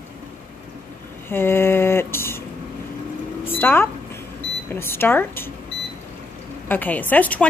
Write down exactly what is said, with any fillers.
Hit stop. I'm gonna start. Okay, it says twenty.